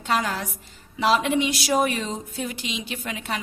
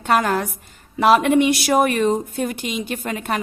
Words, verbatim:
colors. Now let me show you fifteen different kind